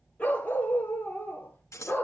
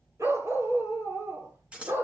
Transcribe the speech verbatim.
(no speech)